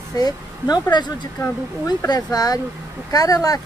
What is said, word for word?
não prejudicando o empresário, o cara lá